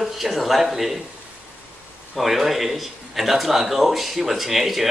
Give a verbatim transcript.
just like me from your age, and not long ago she was a teenager.